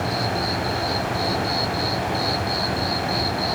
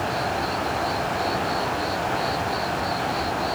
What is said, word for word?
(no speech)